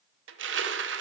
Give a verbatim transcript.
(no speech)